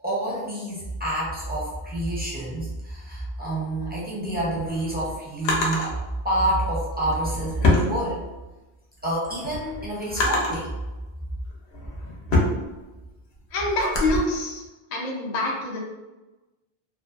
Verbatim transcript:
all these acts of creations, um, I think they are the ways of living a part of ourselves in the world, uh, even in a very small way. And that looks, I mean, back to the